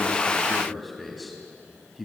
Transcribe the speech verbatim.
space.